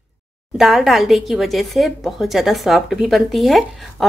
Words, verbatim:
दाल डालने की वजह से बहुत ज़्यादा सॉफ्ट भी बनती है और